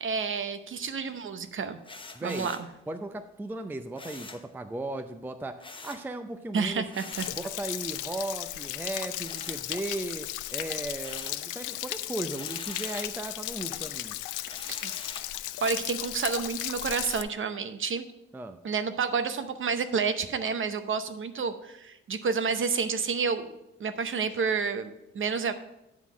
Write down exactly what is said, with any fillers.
É, que estilo de música? Vamos Véi, lá. pode colocar tudo na mesa. Bota aí, bota pagode, bota axé um pouquinho muito, bota aí rock, rap, M P B, é, qualquer coisa. O que vier aí tá, tá no lucro pra mim. Olha, que tem conquistado muito meu coração ultimamente. Ah. Né, no pagode eu sou um pouco mais eclética, né? Mas eu gosto muito de coisa mais recente. Assim, eu me apaixonei por Menos é